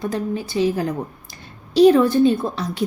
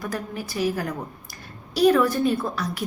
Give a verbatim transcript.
పదవిని చేయగలవు. ఈ రోజు నీకు అంకితం.